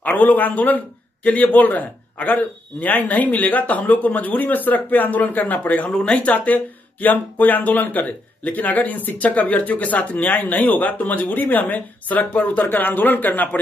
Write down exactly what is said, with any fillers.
और वो लोग आंदोलन के लिए बोल रहे हैं। अगर न्याय नहीं मिलेगा तो हम लोग को मजबूरी में सड़क पे आंदोलन करना पड़ेगा। हम लोग नहीं चाहते कि हम कोई आंदोलन करें, लेकिन अगर इन शिक्षक अभ्यर्थियों के साथ न्याय नहीं होगा तो मजबूरी में हमें सड़क पर उतरकर आंदोलन करना पड़ेगा।